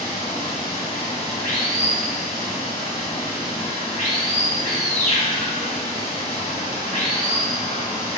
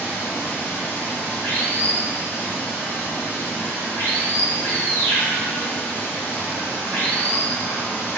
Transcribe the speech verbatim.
(no speech)